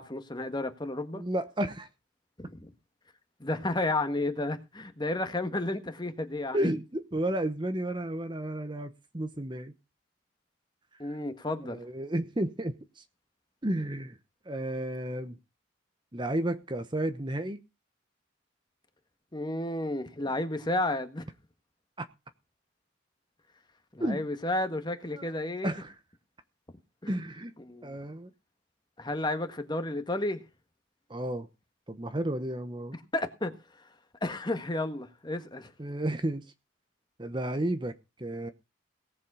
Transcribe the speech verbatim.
في نص نهائي دوري ابطال اوروبا؟ لا ده يعني ده ده ايه الرخامه اللي انت فيها دي يعني؟ ولا اسباني ولا ولا ولا لاعب في نص النهائي. امم اتفضل. آه، لعيبك صعد النهائي. امم لعيب يساعد. لعيب يساعد وشكلي كده ايه. مم. اه. هل لعيبك في الدوري الايطالي؟ آه. طب ما حلوة دي يا عم. يلا اسأل. ماشي. لعيبك